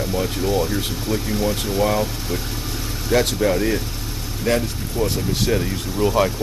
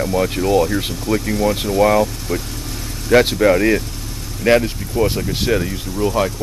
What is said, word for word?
Not much at all. I hear some clicking once in a while, but that's about it. And that is because, like I said, I used a real high quality